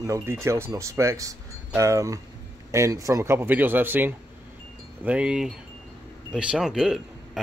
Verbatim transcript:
no details, no specs. Um, and from a couple videos I've seen, they they sound good.